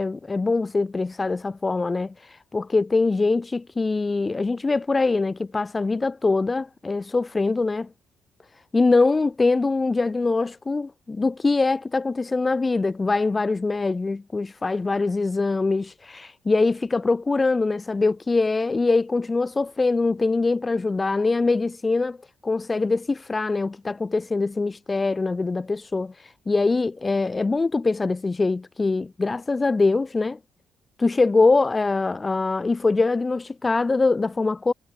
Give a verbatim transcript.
É bom você pensar dessa forma, né? Porque tem gente que a gente vê por aí, né? Que passa a vida toda eh, sofrendo, né? E não tendo um diagnóstico do que é que está acontecendo na vida, que vai em vários médicos, faz vários exames, e aí fica procurando, né, saber o que é, e aí continua sofrendo, não tem ninguém para ajudar, nem a medicina consegue decifrar, né, o que está acontecendo, esse mistério na vida da pessoa. E aí é, é bom tu pensar desse jeito, que graças a Deus, né, tu chegou eh, ah, e foi diagnosticada da, da forma correta.